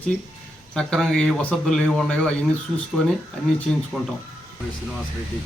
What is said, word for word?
వచ్చి చక్కరంగా ఏ వసతులు ఏమి ఉన్నాయో అవన్నీ చూసుకొని అన్నీ చేయించుకుంటాం. శ్రీనివాసరెడ్డి